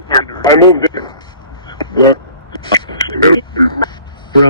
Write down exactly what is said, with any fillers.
I moved it. The